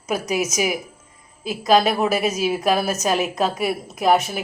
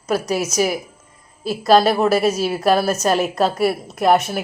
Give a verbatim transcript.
പ്രത്യേകിച്ച് ഇക്കാൻ്റെ കൂടെയൊക്കെ ജീവിക്കാനെന്ന് വെച്ചാൽ ഇക്കാക്ക് ക്യാഷിന്